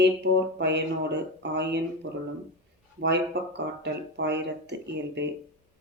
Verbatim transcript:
கேட்போர் பயனோடு ஆயின் பொருளும் வாய்ப்பக் காட்டல் பாயிரத்து இயல்பே.